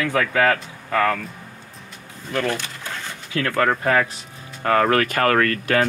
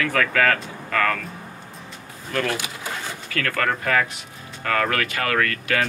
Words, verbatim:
things like that. Um, little peanut butter packs, uh, really calorie dense.